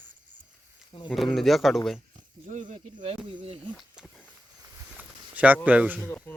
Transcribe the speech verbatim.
હું તમને દેખાડું ભાઈ. જોઈ ભાઈ કેટલું આવ્યું એ બધા શાક તો આવ્યું છે.